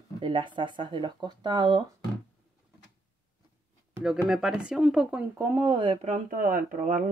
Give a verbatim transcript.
de las asas de los costados. Lo que me pareció un poco incómodo de pronto al probarlo